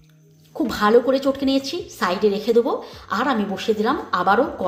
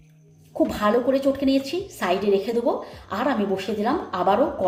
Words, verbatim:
খুব ভালো করে চটকে নিয়েছি, সাইডে রেখে দেবো। আর আমি বসিয়ে দিলাম আবারও